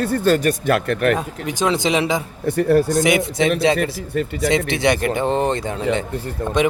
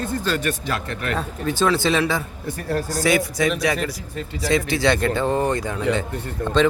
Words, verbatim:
This is the just jacket, right? Ah, which one cylinder? Uh, cylinder safe safe cylinder, jacket. Safety, safety jacket. Safety jacket. Oh, idana. Yeah, this is the one.